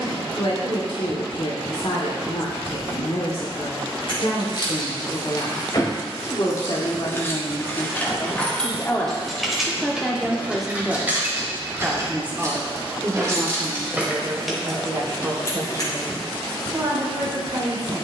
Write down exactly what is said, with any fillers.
Whether if you decide not to notice the downstream overlap, will certainly recommend these elements. But that young person does darkness all who has not considered the actual system. So on the first place,